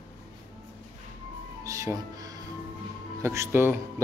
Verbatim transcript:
Все. Так что